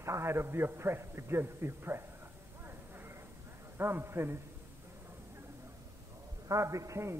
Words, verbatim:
side of the oppressed against the oppressor. I'm finished. I became